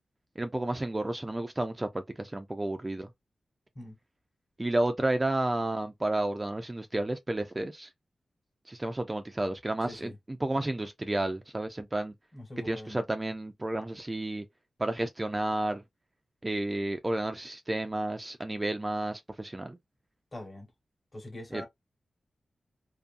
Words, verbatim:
Era un poco más engorroso, no me gustaban mucho las prácticas, era un poco aburrido. Mm. Y la otra era para ordenadores industriales, P L Cs, sistemas automatizados, que era Sí, más, eh, sí. un poco más industrial, ¿sabes? En plan, Más que tienes que enfocado. usar también programas así para gestionar eh, ordenadores y sistemas a nivel más profesional. Está bien. Pues si quieres, Eh, a-